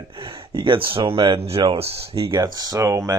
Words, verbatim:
He got so mad and jealous. He got so mad.